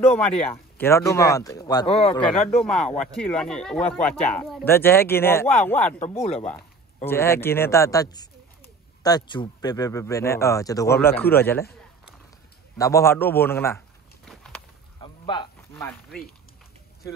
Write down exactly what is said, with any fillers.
đô mà đi à cái đó đô mà ờ cái đó đô màวัดที่เราเนี่ยวัดกว่าจ่าแต่จะให้กินเนี่ยว่าว่าตะบูเลยป่ะจะให้กินเนี่ยตาตาตาจูเปเปเปเปเนี่ยเออจะตัวว่าแล้วคือเราจะเลยดาบพาโดโบนึงนะบะมัดริ